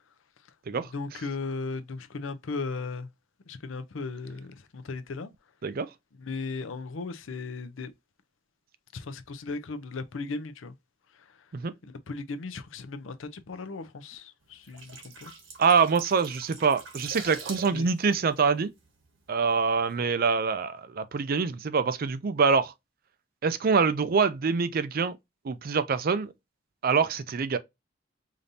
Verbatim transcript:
D'accord? Donc, euh, donc je connais un peu, euh, je connais un peu euh, cette mentalité-là. D'accord? Mais en gros, c'est des... enfin, c'est considéré comme de la polygamie, tu vois. Mhm. Et la polygamie, je crois que c'est même interdit par la loi en France, si je me trompe pas. Ah, moi ça, je sais pas. Je sais que la consanguinité, c'est interdit. Euh, mais la, la, la polygamie, je ne sais pas. Parce que du coup, bah alors, est-ce qu'on a le droit d'aimer quelqu'un ou plusieurs personnes alors que c'est illégal?